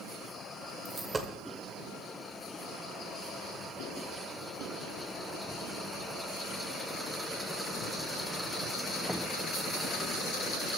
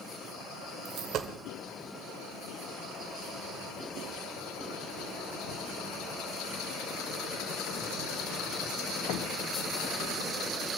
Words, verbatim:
(no speech)